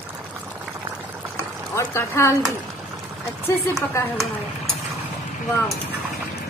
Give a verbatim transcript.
और कटहल भी अच्छे से पका हुआ है। वाह,